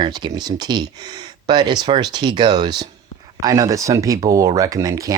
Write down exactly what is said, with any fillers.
to get me some tea. But as far as tea goes, I know that some people will recommend chamomile